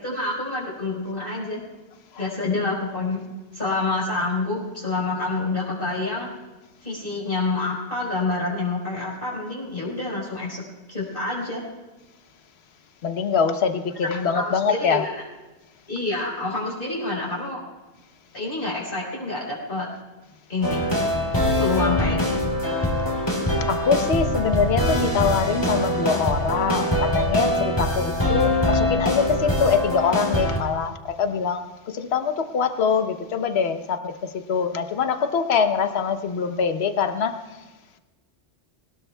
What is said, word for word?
itu mah aku mah dukung-dukung aja, gas aja lah pokoknya. Selama sanggup, selama kamu udah kebayang visinya mau apa, gambarannya mau kayak apa, mending ya udah langsung execute aja. Mending nggak usah dipikirin banget-banget ya. Iya, kalau kamu sendiri gimana? Kamu ini nggak exciting, nggak dapet ini peluang kayak gitu? Aku sih sebenarnya tuh ditawarin sama dua orang, katanya ceritaku itu masukin aja ke situ, eh tiga orang deh malah. Mereka bilang ceritamu tuh kuat loh gitu, coba deh submit ke situ. Nah cuman aku tuh kayak ngerasa masih belum pede karena